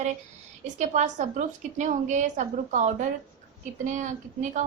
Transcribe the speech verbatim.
करें। इसके पास सब ग्रुप्स कितने होंगे, सब ग्रुप का ऑर्डर कितने कितने का